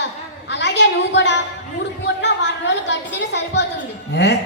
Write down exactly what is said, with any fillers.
అలాగే నువ్వు కూడా మూడు పూట్ల వారం రోజులు గడ్డి తిని సరిపోతుంది.